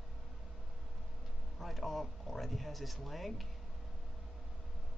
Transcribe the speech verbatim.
Right arm already has his leg.